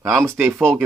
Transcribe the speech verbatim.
I'm going to stay focused.